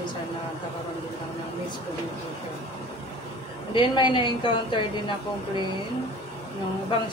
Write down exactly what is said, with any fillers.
Sana kakaramdam ng miscommunication. Then may na-encounter din akong plane ng ibang